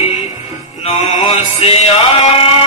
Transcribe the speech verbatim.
नौ से